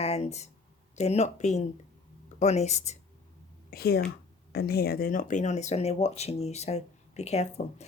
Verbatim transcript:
and they're not being honest here and here. They're not being honest when they're watching you, so be careful.